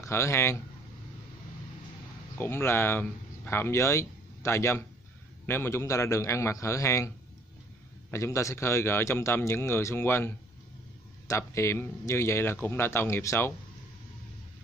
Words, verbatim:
hở hang, cũng là phạm giới tà dâm. Nếu mà chúng ta ra đường ăn mặc hở hang là chúng ta sẽ khơi gợi trong tâm những người xung quanh tập niệm như vậy là cũng đã tạo nghiệp xấu.